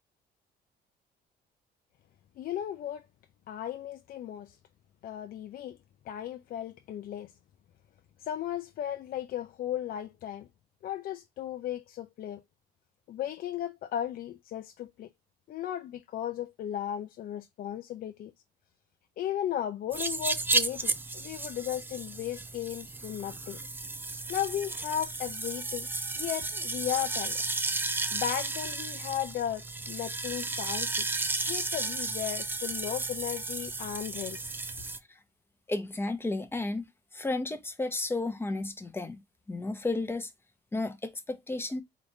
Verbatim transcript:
You know what I miss the most? Uh, the way time felt endless. Summers felt like a whole lifetime, not just two weeks of play. Waking up early just to play, not because of alarms or responsibilities. Even our boredom was creative. We would just invest games to nothing. Now we have everything, yet we are tired. Back then we had uh, nothing fancy, yet we were full of energy and rest. Exactly, and friendships were so honest then. No filters, no expectation,